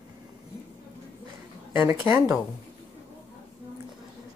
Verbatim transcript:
and a candle.